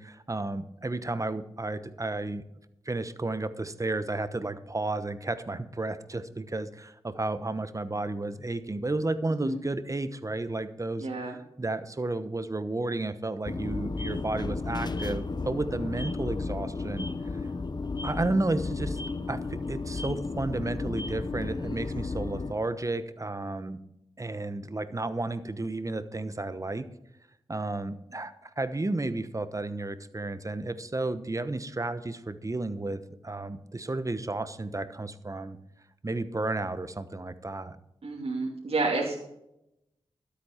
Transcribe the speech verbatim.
Um, every time I I I finished going up the stairs, I had to like pause and catch my breath just because of how how much my body was aching. But it was like one of those good aches, right? Like those that sort of was rewarding and felt like you your body was active. But with the mental exhaustion, I, I don't know. It's just I, fe- it's so fundamentally different. It, it makes me so lethargic, um, and like not wanting to do even the things I like. Um, h- have you maybe felt that in your experience? And if so, do you have any strategies for dealing with um, the sort of exhaustion that comes from maybe burnout or something like that?